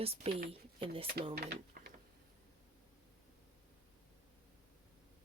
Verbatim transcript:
Just be in this moment.